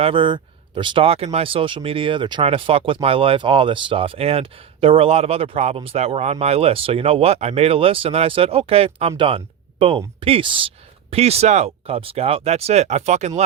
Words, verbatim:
They're stalking my social media. They're trying to fuck with my life, all this stuff. And there were a lot of other problems that were on my list. So you know what? I made a list and then I said, okay, I'm done. Boom. Peace. Peace out, Cub Scout. That's it. I fucking left.